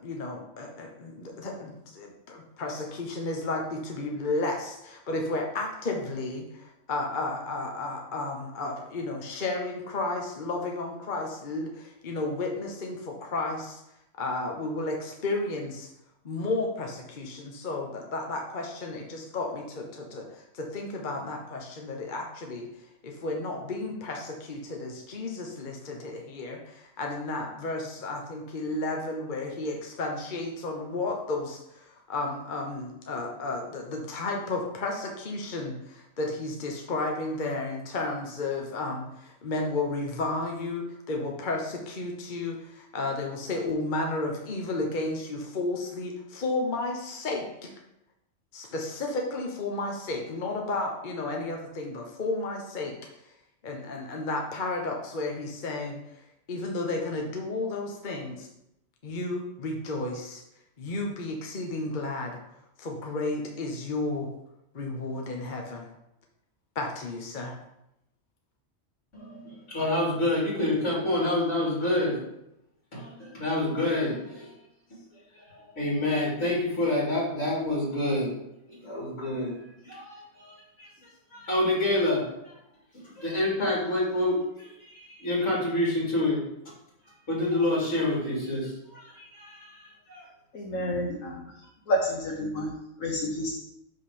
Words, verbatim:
you know, uh, persecution is likely to be less. But if we're actively, uh, uh, uh, um, uh, you know, sharing Christ, loving on Christ, you know, witnessing for Christ, uh, we will experience more persecution. So that, that, that question, it just got me to, to, to, to think about that question, that it actually, if we're not being persecuted as Jesus listed it here, and in that verse, I think eleven, where he expatiates on what those, um, um, uh, uh, the, the type of persecution that he's describing there, in terms of um, men will revile you, they will persecute you, uh, they will say all manner of evil against you falsely for my sake. Specifically for my sake, not about, you know, any other thing, but for my sake. And, and, and that paradox where he's saying, even though they're going to do all those things, you rejoice, you be exceeding glad, for great is your reward in heaven. Back to you, sir. Oh, that was good. You could have kept on. That was, that was good. That was good. Amen. Thank you for that. That, that was good. That was good. Elder Gala, the impact, what, what your contribution to it? What did the Lord share with you, sis? Amen. Uh, blessings, everyone. Grace and peace